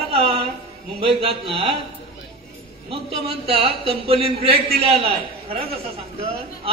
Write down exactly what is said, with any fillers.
मुंबईत जात ना मग तो म्हणता कंपनीने ब्रेक दिला नाही. खरंच असं सांगतं.